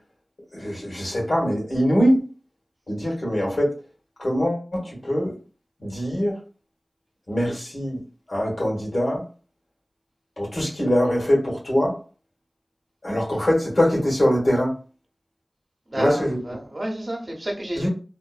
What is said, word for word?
je ne sais pas, mais inouï, de dire que, mais en fait, comment tu peux dire merci à un candidat pour tout ce qu'il aurait fait pour toi, alors qu'en fait, c'est toi qui étais sur le terrain. Bah, ouais, je... ouais c'est ça, c'est pour ça que j'ai dit.